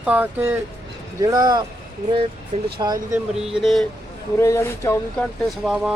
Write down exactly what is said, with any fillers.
ਤਾਂ ਕਿ ਜਿਹੜਾ ਪੂਰੇ ਪਿੰਡ ਛਾਜਲੀ ਦੇ ਮਰੀਜ਼ ਨੇ ਪੂਰੇ ਜਾਣੀ ਚੌਵੀ ਘੰਟੇ ਸੇਵਾਵਾਂ